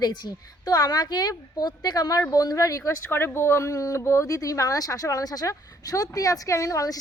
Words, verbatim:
দেখছি। তো আমাকে প্রত্যেক আমার বন্ধুরা রিকোয়েস্ট করে বৌদি তুমি বাংলাদেশ আসো বাংলাদেশ আসো। সত্যি আজকে আমি কিন্তু বাংলাদেশ